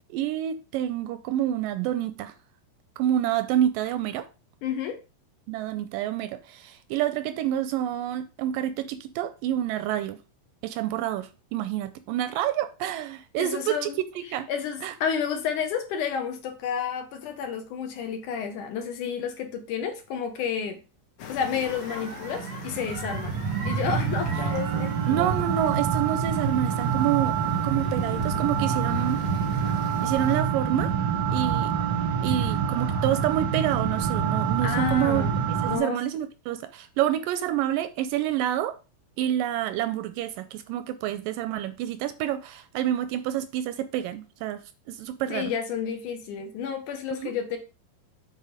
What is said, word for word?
Y tengo como una donita, como una donita de Homero, Ujú. una donita de Homero. Y lo otro que tengo son un carrito chiquito y una radio hecha en borrador. Imagínate, una radio. Es Esos súper son, chiquitica. esos, a mí me gustan esos, pero digamos, toca pues tratarlos con mucha delicadeza. No sé si los que tú tienes, como que, o sea, medio los manipulas y se desarman. Y yo, no puede ser. No, no, no, estos no se desarman, están como, como pegaditos, como que hicieron, hicieron la forma y, y como que todo está muy pegado, no sé, no, no son como Ah, piezas no. desarmables, sino que todo está. Lo único desarmable es el helado y la, la hamburguesa, que es como que puedes desarmarlo en piecitas, pero al mismo tiempo esas piezas se pegan, o sea, es súper Sí, raro. ya son difíciles. No, pues los que Ujú. yo tengo.